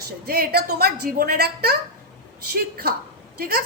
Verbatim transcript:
যে এটা তোমার জীবনের একটা শিক্ষা, ঠিক আছে?